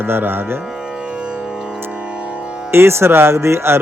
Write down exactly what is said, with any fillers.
ਦਾ ਰਾਗ ਹੈ। ਇਸ ਰਾਗ ਦੀ